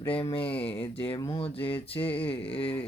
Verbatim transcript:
প্রেমে যে মজেছে।